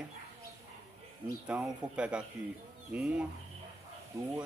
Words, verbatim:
Então eu vou pegar aqui uma, duas.